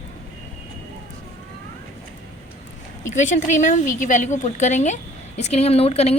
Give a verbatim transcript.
Equation three में हम v की वैल्यू को पुट करेंगे। इसके लिए हम नोट करेंगे